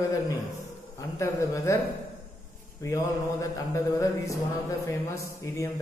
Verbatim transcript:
weather means? Under the weather, we all know that under the weather is one of the famous idiom